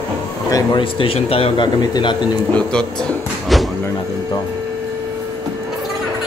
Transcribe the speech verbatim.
Okay, more station tayo. Gagamitin natin yung Bluetooth. Uh, on lang natin to.